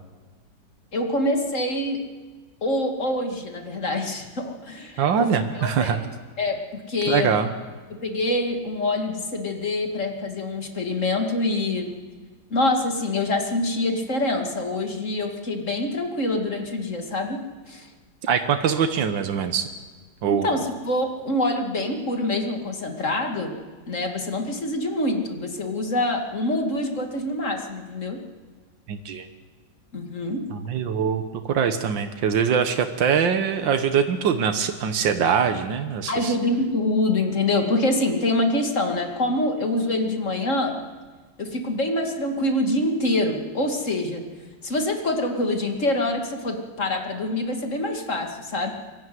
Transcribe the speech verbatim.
Eu comecei ho- hoje, na verdade. Olha, Oficialmente. É, que porque legal. eu peguei um óleo de C B D para fazer um experimento e, nossa, assim, eu já senti a diferença. Hoje eu fiquei bem tranquila durante o dia, sabe? Aí quantas gotinhas, mais ou menos? Então, se Ou. for um óleo bem puro mesmo, concentrado, né, você não precisa de muito. Você usa uma ou duas gotas no máximo, entendeu? Entendi. Ah, Uhum. eu vou procurar isso também, porque às vezes eu acho que até ajuda em tudo, né? A ansiedade, né? Ajuda Essas. em tudo, entendeu? Porque assim, tem uma questão, né? Como eu uso ele de manhã, eu fico bem mais tranquilo o dia inteiro. Ou seja, se você ficou tranquilo o dia inteiro, na hora que você for parar para dormir, vai ser bem mais fácil, sabe?